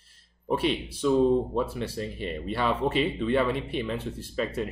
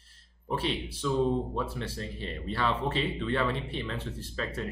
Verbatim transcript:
Okay, so what's missing here? We have, okay, do we have any payments with respect to